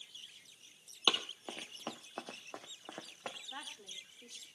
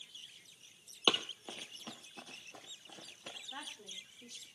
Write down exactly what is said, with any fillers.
Actually,